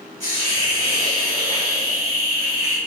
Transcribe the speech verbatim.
(no speech)